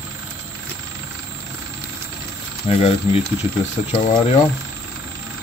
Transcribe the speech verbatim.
Megálljuk még egy kicsit összecsavarja.